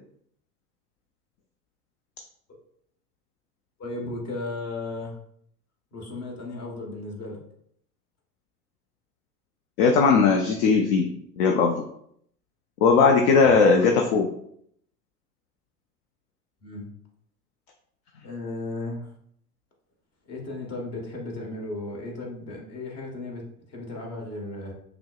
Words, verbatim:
طيب وكرسومات انهي افضل بالنسبه لك؟ هي طبعا جي تي اي في هي الافضل، وبعد كده جاتا فور. مم. آه... ايه تاني طيب بتحب تعمله؟ ايه طيب ايه حاجه تانية بت- بتحب تلعبها غير